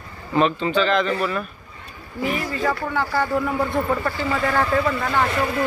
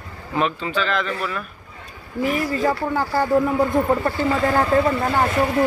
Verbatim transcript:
मग तुमचं काय अजून बोलणं? मी विजापूर नाका दोन नंबर झोपडपट्टीमध्ये राहते, वंदना अशोक